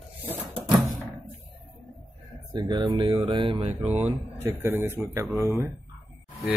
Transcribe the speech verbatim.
गर्म नहीं हो रहा है माइक्रो ओवन। चेक करेंगे इसमें क्या प्रॉब्लम है। ये